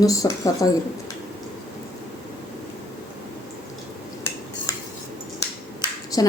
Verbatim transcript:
ಇನ್ನೂ ಸಖತ್ತಾಗಿರುತ್ತೆ.